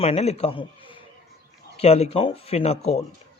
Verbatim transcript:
मैंने लिखा हूँ, क्या लिखा हूँ, फिनाकोल।